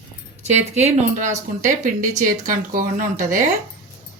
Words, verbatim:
చేతికి నూనె రాసుకుంటే పిండి చేతికి అంటుకోకుండా ఉంటుంది.